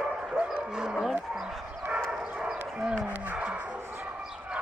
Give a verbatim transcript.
Вот.